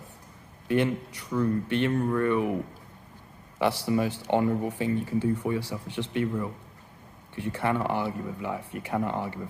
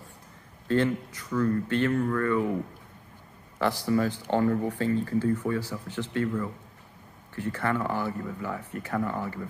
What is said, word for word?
Being true, being real. That's the most honourable thing you can do for yourself, is just be real. Because you cannot argue with life. You cannot argue with